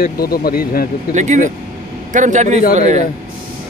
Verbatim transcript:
एक दो दो मरीज हैं, लेकिन कर्मचारी नहीं सुधर रहे हैं।